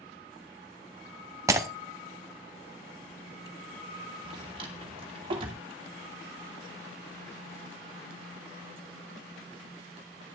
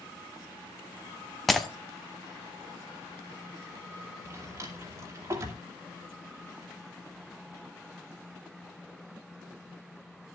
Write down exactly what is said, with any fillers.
(no speech)